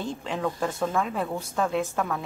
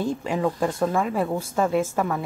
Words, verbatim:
Y en lo personal me gusta de esta manera.